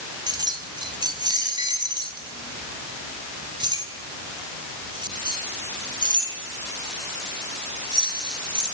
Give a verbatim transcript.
(no speech)